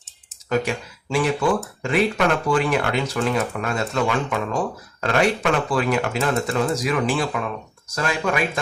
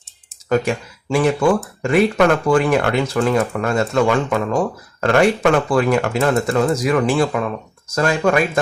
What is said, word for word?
Okay, நீங்கள் இப்போது read பண்ண போகிறீங்க அப்படின்னு சொன்னீங்க அப்படின்னா அந்த இடத்துல ஒன் பண்ணணும். ரைட் பண்ண போகிறீங்க அப்படின்னா அந்த இடத்துல வந்து ஜீரோ நீங்கள் பண்ணணும். ஸோ நான் இப்போ ரைட்